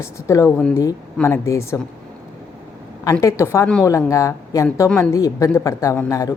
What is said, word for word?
పరిస్థితిలో ఉంది మన దేశం. అంటే తుఫాన్ మూలంగా ఎంతోమంది ఇబ్బంది పడతా ఉన్నారు.